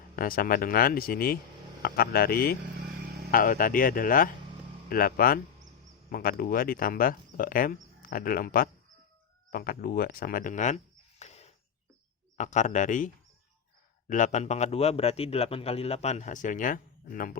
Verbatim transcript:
Nah, sama dengan di sini akar dari A E tadi adalah delapan pangkat dua ditambah E M adalah empat pangkat dua, sama dengan akar dari delapan pangkat dua berarti delapan kali delapan, hasilnya enam puluh.